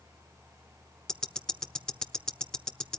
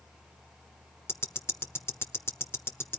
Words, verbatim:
(no speech)